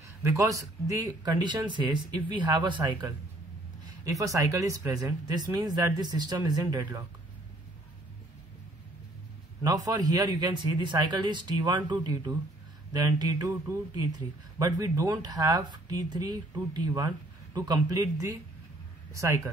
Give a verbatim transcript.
Because the condition says if we have a cycle, if a cycle is present, this means that the system is in deadlock. Now for here you can see the cycle is T one to T two, then T two to T three, but we don't have T three to T one to complete the cycle.